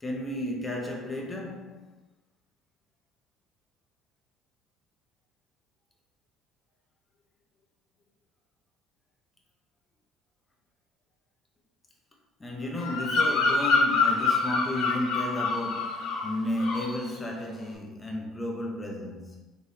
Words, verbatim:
Can we catch up later? And you know, before going, I just want to even tell about na- naval strategy and global presence.